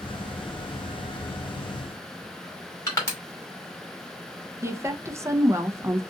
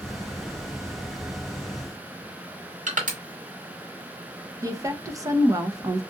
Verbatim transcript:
The effect of sudden wealth on